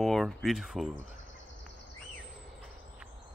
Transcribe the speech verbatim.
more beautiful.